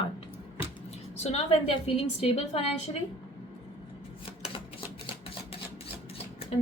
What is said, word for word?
So now when they are feeling stable financially,